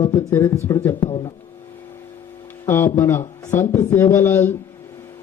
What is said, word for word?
చర్య తీసుకుని చెప్తా ఉన్నా. మన సంత్ సేవాలాల్